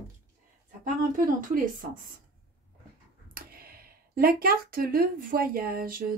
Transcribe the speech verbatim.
Ça part un peu dans tous les sens. La carte le voyage.